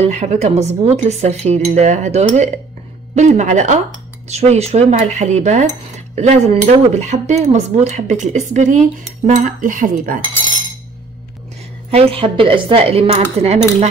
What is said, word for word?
الحبكة مظبوط. لسه في هدول بالمعلقة شوي شوي مع الحليبات. لازم ندوب الحبة مظبوط، حبة الاسبري مع الحليبات. هاي الحبة الاجزاء اللي ما عم تنعمل مع